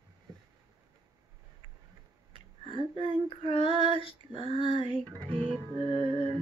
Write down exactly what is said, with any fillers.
I've been crushed like paper.